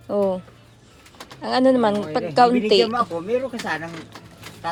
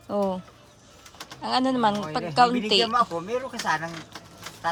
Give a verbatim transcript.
Oh. Ang ano naman, pagkaunti. Binigyan mo ako, meron ka sanang